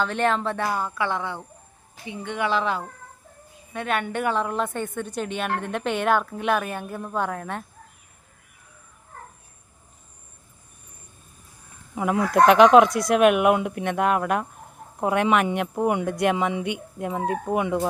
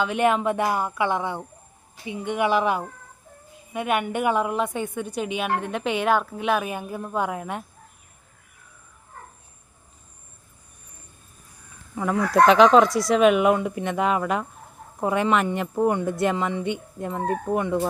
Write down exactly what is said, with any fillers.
രാവിലെ ആകുമ്പോൾ അത് ആ കളറാവും, പിങ്ക് കളറാവും. അങ്ങനെ രണ്ട് കളറുള്ള സൈസ് ഒരു ചെടിയാണ്. ഇതിൻ്റെ പേര് ആർക്കെങ്കിലും അറിയാമെങ്കിൽ ഒന്ന് പറയണേ. നമ്മുടെ മുറ്റത്തൊക്കെ കുറച്ച് വെള്ളമുണ്ട്. പിന്നെ അതാ അവിടെ കുറേ മഞ്ഞപ്പൂവുണ്ട്, ജമന്തി ജമന്തിപ്പൂവുണ്ട്.